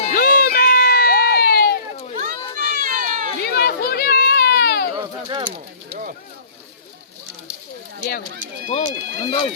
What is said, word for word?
¡Viva Julio! Diego.